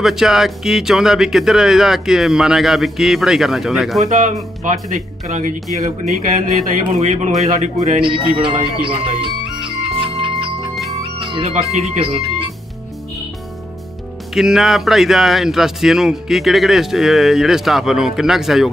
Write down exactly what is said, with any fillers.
बच्चा की चाहता भी किधर मन है भी की पढ़ाई करना चाहता है? देखो तो बाद देख करांगे जी कि अगर नहीं कहते तो ये बनू ये बनू साडी कोई राय नहीं की बनाना जी की बनना जी ये तो बाकी दी किस्मत जी। किन्ना पढ़ाई का इंटरस्ट सी इहनूं की किहड़े किहड़े जिहड़े स्टाफ वालों किन्ना क सहयोग